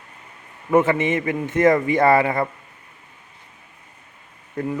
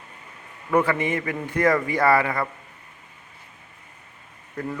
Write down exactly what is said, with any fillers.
รถคันนี้เป็นเสื้อ วี อาร์ นะครับเป็น